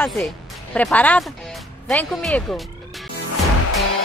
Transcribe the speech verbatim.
fazer. Preparada? Vem comigo!